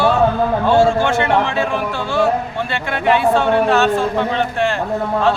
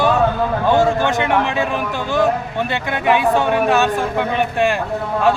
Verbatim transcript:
ಅವರು ಘೋಷಣೆ ಮಾಡಿರುವಂಥದ್ದು ಒಂದು ಎಕರೆಗೆ ಐದು ಸಾವಿರದಿಂದ ಆರು ಸಾವಿರ ರೂಪಾಯಿ ಬೀಳುತ್ತೆ. ಅದು